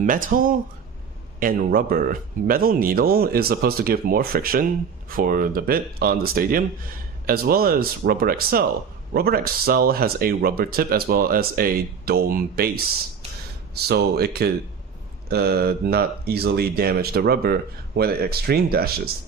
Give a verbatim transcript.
Metal and rubber. Metal needle is supposed to give more friction for the bit on the Stadium, as well as Rubber X L. Rubber X L has a rubber tip as well as a dome base, so it could uh, not easily damage the rubber when it extreme dashes.